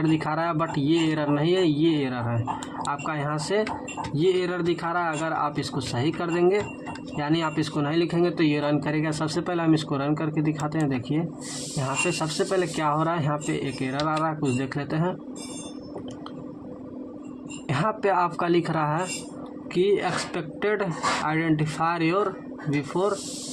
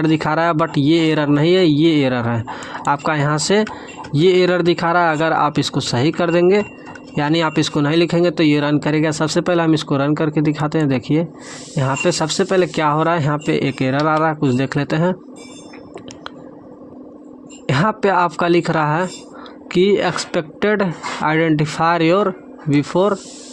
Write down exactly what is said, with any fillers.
दिखा रहा है, बट ये एरर नहीं है, ये एरर है आपका। यहाँ से ये एरर दिखा रहा है। अगर आप इसको सही कर देंगे, यानी आप इसको नहीं लिखेंगे तो ये रन करेगा। सबसे पहले हम इसको रन करके दिखाते हैं। देखिए यहाँ पे सबसे पहले क्या हो रहा है, यहाँ पे एक एरर आ रहा है, कुछ देख लेते हैं। यहाँ पे आपका लिख रहा है कि एक्सपेक्टेड आइडेंटिफायर योर बिफोर